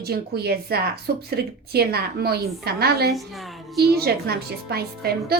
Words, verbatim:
Dziękuję za subskrypcję na moim kanale i żegnam się z Państwem. Do